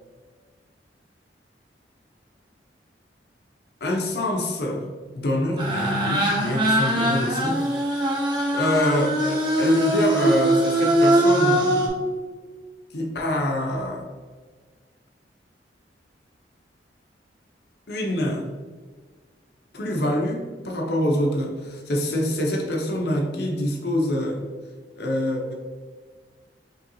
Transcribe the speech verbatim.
un sens dans leur vie, et tout simplement aussi. Euh, elle veut dire, euh, c'est cette personne qui a une plus-value par rapport aux autres. C'est c'est- c'est cette personne qui dispose euh,